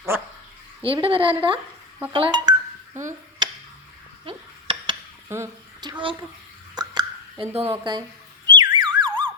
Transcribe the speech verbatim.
എവിടെ വരാനടാ മക്കളെ? എന്തോ നോക്കാൻ?